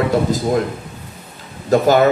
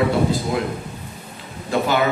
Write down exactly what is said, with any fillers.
of this world. The power